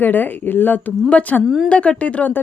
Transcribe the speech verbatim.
ಗಡೆ ಎಲ್ಲ ತುಂಬ ಚಂದ ಕಟ್ಟಿದ್ರು ಅಂತ